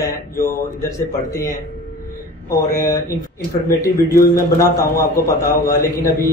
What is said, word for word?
जो इधर से पढ़ते हैं और इंफॉर्मेटिव वीडियोस में बनाता हूँ, आपको पता होगा, लेकिन अभी